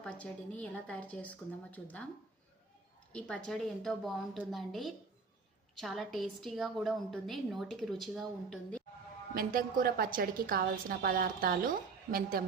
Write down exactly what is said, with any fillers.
పచ్చడిని ఎలా తయారు చేసుకుందామో చూద్దాం. ఈ పచ్చడి ఎంతో బాగుంటుందండి, చాలా టేస్టీగా కూడా ఉంటుంది, నోటికి రుచిగా ఉంటుంది. మెంతం కూర పచ్చడికి కావాల్సిన పదార్థాలు: మెంతం